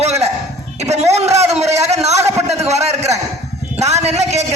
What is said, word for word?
போகல. இப்ப மூன்றாவது முறையாக நாகப்பட்டினத்துக்கு வர இருக்கிறாங்க. நான் என்ன கேட்கிறேன்,